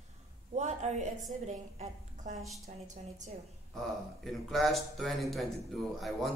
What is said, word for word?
What are you exhibiting at Clash twenty twenty-two? Uh, in Clash twenty twenty-two, I want